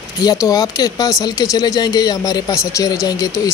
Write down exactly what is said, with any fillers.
या तो आपके पास हल्के चले जाएंगे या हमारे पास अच्छे रह जाएंगे। तो